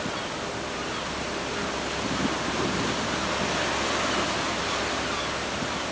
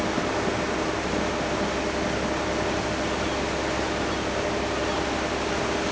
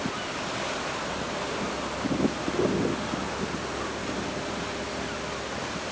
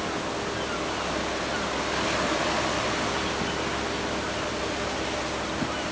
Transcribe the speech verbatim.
(no speech)